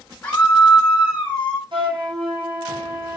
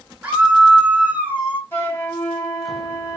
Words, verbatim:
(no speech)